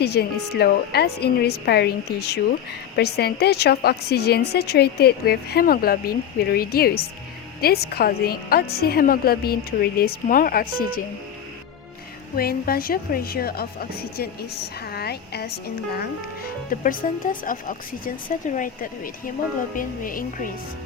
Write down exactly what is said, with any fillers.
Oxygen is low, as in respiring tissue, percentage of oxygen saturated with hemoglobin will reduce, this causing oxyhemoglobin to release more oxygen. When basal pressure of oxygen is high, as in lung, the percentage of oxygen saturated with hemoglobin will increase.